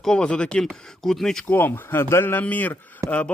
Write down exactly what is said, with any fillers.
з таким кутничком, дальномір,